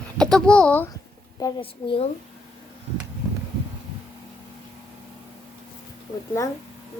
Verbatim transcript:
Ito po, Ferris wheel. Wait lang.